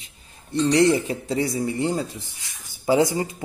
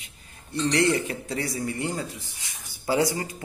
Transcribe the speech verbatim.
e meia, que é treze milímetros, parece muito